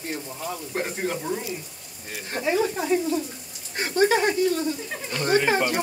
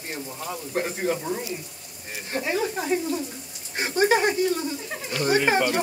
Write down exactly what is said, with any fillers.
Yeah, Muhammad. Better see that room. Yeah. Hey, look how he looks. Look how he looks. Look how